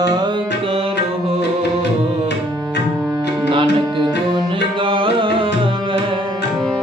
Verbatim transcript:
ਕਰੋ ਨਾਨਕ ਗੁਣ